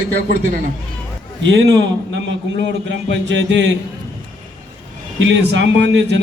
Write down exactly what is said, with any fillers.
ಕೇಳ್ಕೊಡ್ತೀನಿ. ಏನು ನಮ್ಮ ಕುಂಬ್ಳಗೋಡು ಗ್ರಾಮ ಪಂಚಾಯತಿ ಇಲ್ಲಿ ಸಾಮಾನ್ಯ ಜನ